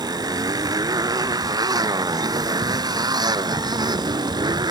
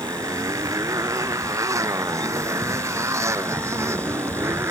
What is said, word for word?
(no speech)